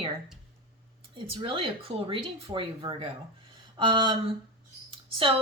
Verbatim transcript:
here. It's really a cool reading for you, Virgo. Um, so